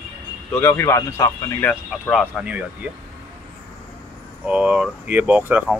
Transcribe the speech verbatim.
तो क्या फिर बाद में साफ़ करने के लिए थोड़ा आसानी हो जाती है। और ये बॉक्स रखा हूँ